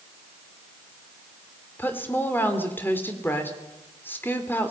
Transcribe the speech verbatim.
Put small rounds of toasted bread, scoop out